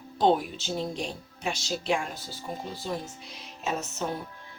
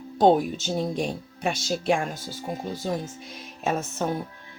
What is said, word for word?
apoio de ninguém para chegar nas suas conclusões. Elas são